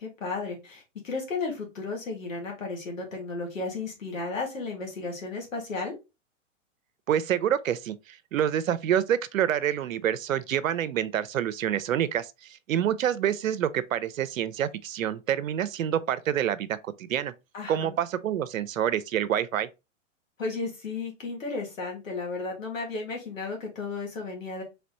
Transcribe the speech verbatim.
Qué padre. ¿Y crees que en el futuro seguirán apareciendo tecnologías inspiradas en la investigación espacial? Pues seguro que sí. Los desafíos de explorar el universo llevan a inventar soluciones únicas, y muchas veces lo que parece ciencia ficción termina siendo parte de la vida cotidiana, como Ajá. pasó con los sensores y el Wi-Fi. Oye, sí, qué interesante. La verdad, no me había imaginado que todo eso venía de